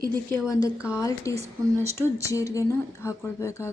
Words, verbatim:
ಇದಕ್ಕೆ ಒಂದು ಕಾಲು tea spoon ಅಷ್ಟು ಜೀರಿಗೆನೂ ಹಾಕೊಳ್ಬೇಕಾಗುತ್ತೆ.